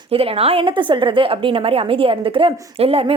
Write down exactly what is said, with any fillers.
இதில் நான் என்னத்தை சொல்கிறது அப்படின்ற மாதிரி அமைதியாக இருந்துக்கிற எல்லாருமே